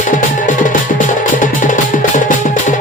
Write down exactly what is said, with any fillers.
(no speech)